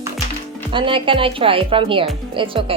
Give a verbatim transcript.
And I can I try from here? It's okay.